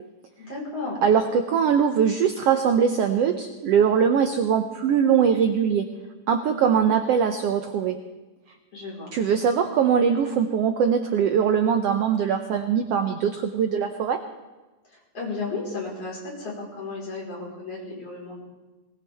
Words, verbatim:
D'accord. Alors que quand un loup veut juste rassembler sa meute, le hurlement est souvent plus long et régulier, un peu comme un appel à se retrouver. Je vois. Tu veux savoir comment les loups font pour reconnaître le hurlement d'un membre de leur famille parmi d'autres bruits de la forêt? Eh bien oui, ça m'intéresserait de savoir comment ils arrivent à reconnaître les hurlements.